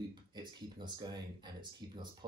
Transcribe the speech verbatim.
It's keeping us going and it's keeping us positive.